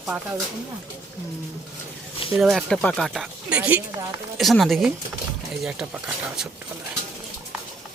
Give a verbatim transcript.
পাটা ওরকম না। এটা একটা পাকাটা দেখি, এসে না দেখি, এই যে একটা পাকাটা ছোট্টবেলায়।